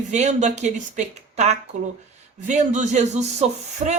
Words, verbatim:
vendo aquele espetáculo, vendo Jesus sofrer